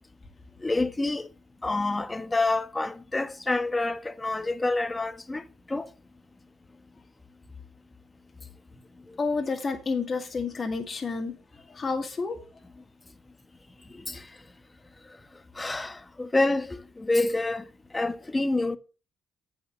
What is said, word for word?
lately uh, in the context and uh, technological advancement too. Oh, that's an interesting connection. How so? Well, with uh, every new